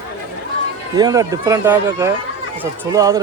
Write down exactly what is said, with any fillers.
ಏನಂದ್ರೆ ಡಿಫ್ರೆಂಟ್ ಆಗ್ಬೇಕು ಸ್ವಲ್ಪ ಚಲೋ ಆದ್ರೆ